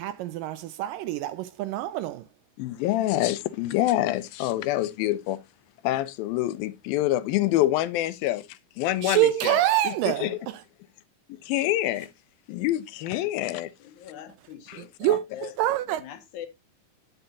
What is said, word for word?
happens in our society. That was phenomenal. Yes, yes. Oh, that was beautiful. Absolutely beautiful. You can do a one-man show. One one man show. Can. You can. You can. Well, I appreciate that. You can. And I said,